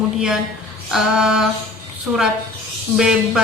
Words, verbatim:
kemudian uh, surat bebas